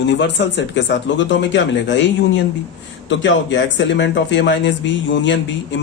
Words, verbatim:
Universal set के साथ लोगे तो हमें क्या मिलेगा, ए यूनियन बी। तो क्या हो गया, x element of A minus B union B.